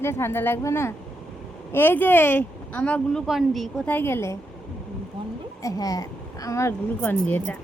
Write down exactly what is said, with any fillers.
ঠান্ডা লাগবে না? এই যে আমার গ্লুকন ডি, কোথায় গেলে? Glucon D? হ্যাঁ, আমার গ্লুকন ডি এটা।